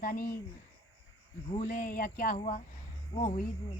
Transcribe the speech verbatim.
पता नहीं भूले या क्या हुआ वो हुई।